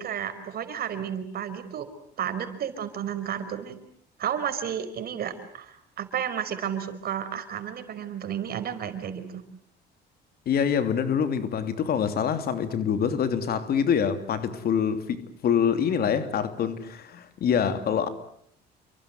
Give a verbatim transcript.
kayak pokoknya hari Minggu pagi tuh padet deh tontonan kartunnya. Kamu masih ini nggak? Apa yang masih kamu suka? Ah kangen nih pengen nonton ini, ada nggak yang kayak gitu? Iya iya bener dulu minggu pagi tuh kalau nggak salah sampai jam dua belas atau jam satu gitu ya padet full vi- full inilah ya kartun. Iya kalau